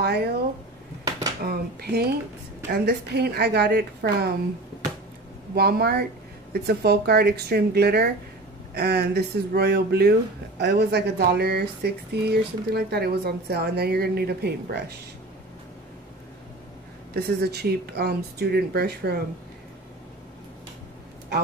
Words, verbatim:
Oil um, paint, and this paint I got it from Walmart. It's a Folk Art Extreme Glitter, and this is Royal Blue. It was like a dollar sixty or something like that. It was on sale. And then you're gonna need a paintbrush. This is a cheap um, student brush from